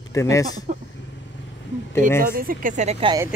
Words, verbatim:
Tenés... tenés... Y no dice que se le cae.